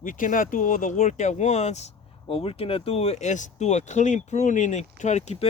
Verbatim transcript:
we cannot do all the work at once. What we're gonna do is do a clean pruning and try to keep it